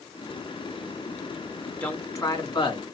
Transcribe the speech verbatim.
Don't try to bud.